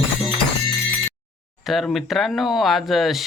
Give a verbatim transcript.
तर मित्रांनो, आज